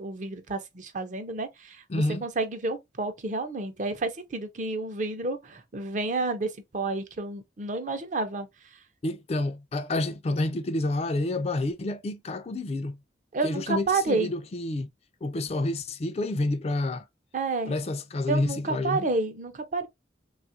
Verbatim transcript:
o vidro está se desfazendo, né? Você uhum. consegue ver o pó que realmente... Aí faz sentido que o vidro venha desse pó aí que eu não imaginava. Então, a, a gente, pronto, a gente utiliza areia, barrilha e caco de vidro, que Eu é nunca justamente esse parei. vidro que o pessoal recicla e vende para para É, essas casas de eu nunca reciclagem, né? parei, nunca parei.